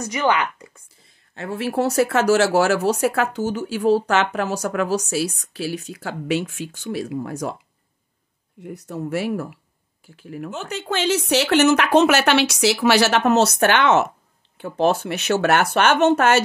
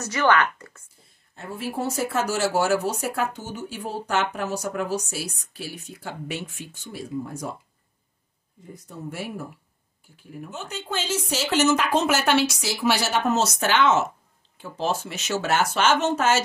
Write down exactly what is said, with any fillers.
de látex. Aí eu vou vir com o secador agora, vou secar tudo e voltar pra mostrar pra vocês que ele fica bem fixo mesmo. Mas, ó, já estão vendo, ó, que aqui ele não Voltei cai. com ele seco, ele não tá completamente seco, mas já dá pra mostrar, ó, que eu posso mexer o braço à vontade.